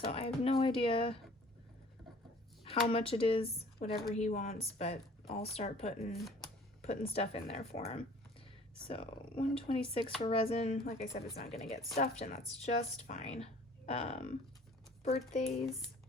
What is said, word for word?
So I have no idea how much it is, whatever he wants, but I'll start putting putting stuff in there for him. So one twenty-six for resin. Like I said, it's not gonna get stuffed, and that's just fine. Um, birthdays.